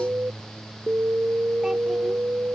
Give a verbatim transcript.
(no speech)